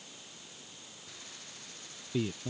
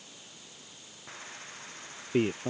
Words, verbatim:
Speed